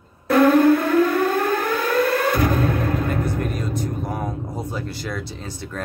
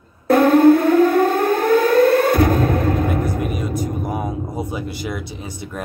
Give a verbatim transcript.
To make this video too long, hopefully I can share it to Instagram.